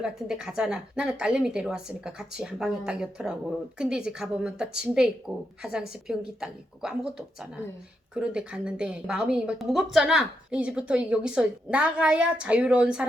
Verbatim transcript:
같은데 가잖아. 나는 딸내미 데려왔으니까 같이 한 방에 음. 딱 였더라고. 근데 이제 가보면 딱 침대 있고 화장실 변기 딱 있고 아무것도 없잖아. 음. 그런데 갔는데 마음이 막 무겁잖아. 이제부터 여기서 나가야 자유로운 사람